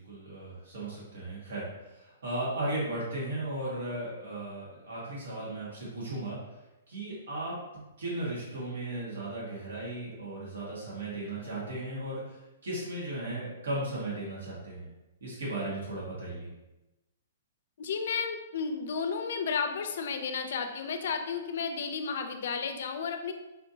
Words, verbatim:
बिल्कुल अ, समझ सकते हैं। ख़ैर अ, आगे बढ़ते हैं और अ, आखिरी सवाल मैं आपसे पूछूँगा कि आप किन रिश्तों में ज़्यादा गहराई और ज़्यादा समय देना चाहते हैं और किस में जो है कम समय देना चाहते हैं? इसके बारे में थोड़ा बताइए। जी, मैं उम, दोनों में बराबर समय देना चाहती हूँ। मैं चाहती हूँ कि मैं डेली महाविद्यालय जाऊँ और अपने